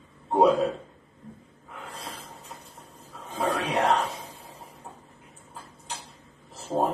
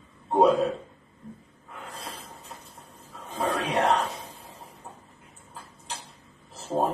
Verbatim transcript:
Go ahead. Maria. Swan.